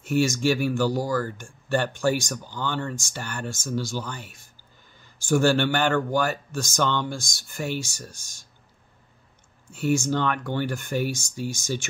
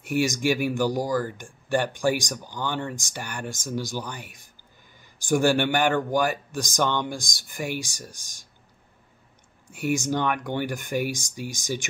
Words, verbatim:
he is giving the Lord that place of honor and status in his life, so that no matter what the psalmist faces, he's not going to face these situations